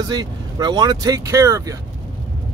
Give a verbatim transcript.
But I want to take care of you.